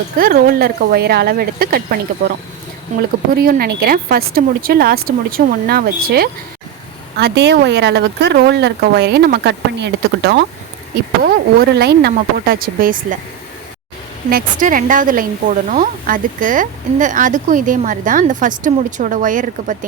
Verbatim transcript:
ரோலில் இருக்க ஒயரை அளவெடுத்து கட் பண்ணிக்க போகிறோம். உங்களுக்கு புரியும்னு நினைக்கிறேன். ஃபஸ்ட்டு முடிச்சு லாஸ்ட்டு முடிச்சும் ஒன்றா வச்சு அதே ஒயர் அளவுக்கு ரோலில் இருக்க ஒயரையும் நம்ம கட் பண்ணி எடுத்துக்கிட்டோம். இப்போது ஒரு லைன் நம்ம போட்டாச்சு பேஸில். நெக்ஸ்ட்டு ரெண்டாவது லைன் போடணும். அதுக்கு இந்த அதுக்கும் இதே மாதிரி தான் இந்த ஃபஸ்ட்டு முடிச்சோட ஒயர் இருக்குது பார்த்தீங்கன்னா